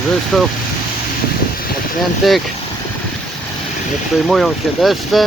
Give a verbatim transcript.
Wystąp, odkniętyk, nie przejmują się deszczem.